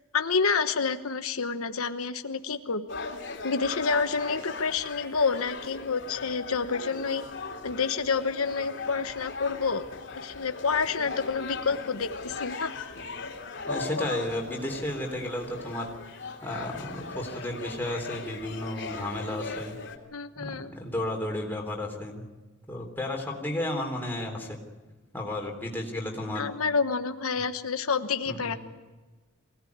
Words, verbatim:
আমি না আসলে এখনো সিওর না যে আমি আসলে কি করব। বিদেশে যাওয়ার জন্যই প্রিপারেশন নিব, নাকি হচ্ছে জবের জন্যই, দেশে জবের জন্যই পড়াশোনা করব। আসলে পড়াশোনার তো কোনো বিকল্প দেখতেছি না। না সেটাই, বিদেশে যেতে গেলেও তো তোমার আহ, প্রস্তুতির বিষয় আছে, বিভিন্ন ঝামেলা আছে, হুম হুম। আহ, দৌড়াদৌড়ির ব্যাপার আছে। তো প্যারা সব দিকে আমার মনে হয় আছে। আবার বিদেশ গেলে তোমার আমারও মনে হয় আসলে সব দিকেই প্যারা।